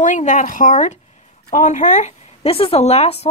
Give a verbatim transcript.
pulling that hard on her. This is the last one.